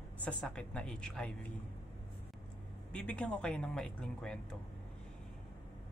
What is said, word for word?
sa sakit na H I V. Bibigyan ko kayo ng maikling kwento.